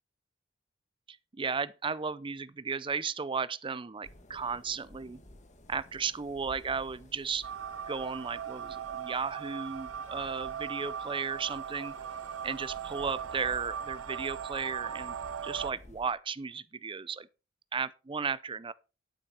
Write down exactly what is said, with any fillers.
Yeah, I I love music videos. I used to watch them, like, constantly after school, like, I would just go on, like, what was it, Yahoo, uh, video player or something, and just pull up their their video player and just, like, watch music videos, like, af one after ano